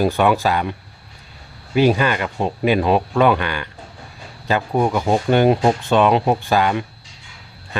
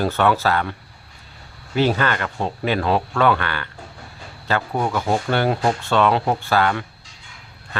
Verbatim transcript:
หนึ่งสองสามวิ่งห้ากับหกเน้นหกล่องหาจับคู่กับหกหนึ่งหกสองหกสาม